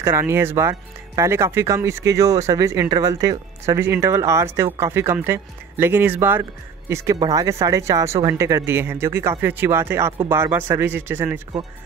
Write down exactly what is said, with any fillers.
करानी है इस बार। पहले काफ़ी कम इसके जो सर्विस इंटरवल थे, सर्विस इंटरवल आवर्स थे वो काफ़ी कम थे, लेकिन इस बार इसके बढ़ा के साढ़े चार सौ घंटे कर दिए हैं, जो कि काफ़ी अच्छी बात है। आपको बार बार सर्विस स्टेशन इसको